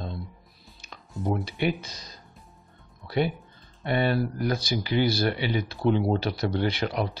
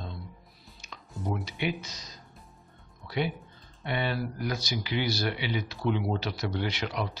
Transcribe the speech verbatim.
um, zero point eight. Okay, and let's increase the inlet cooling water temperature out